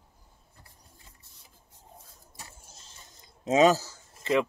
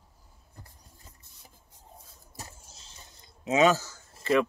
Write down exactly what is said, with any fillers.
Well, go